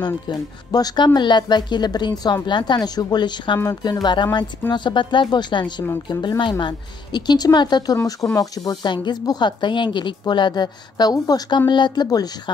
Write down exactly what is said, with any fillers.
mumkin. Boshqa millat vakili bir inson bilan tanishuv bo'lishi ham mumkin va romantik munosabatlar boshlanishi mumkin, bilmayman. Ikkinchi marta turmush qurmoqchi bo'lsangiz, bu haqda yangilik bo'ladi va u boshqa millatli bo'lishi ham